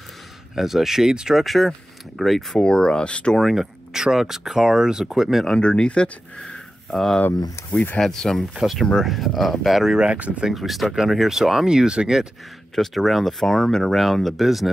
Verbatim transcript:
as a shade structure. Great for uh, storing uh, trucks, cars, equipment underneath it. Um, we've had some customer uh, battery racks and things we stuck under here, so I'm using it just around the farm and around the business.